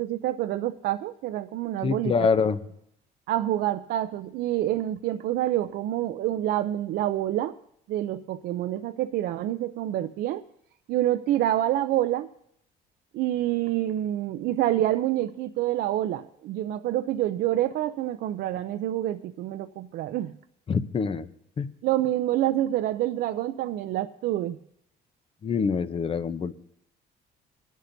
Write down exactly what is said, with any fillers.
Si te acuerdas los tazos, que eran como unas Sí, bolitas claro. a jugar tazos. Y en un tiempo salió como un- la, la bola de los Pokémon esa que tiraban y se convertían. Y uno tiraba la bola y, y salía el muñequito de la bola. Yo me acuerdo que yo lloré para que me compraran ese juguetico y me lo compraron. Lo mismo las esferas del dragón también las tuve. Y no, ese Dragon Ball.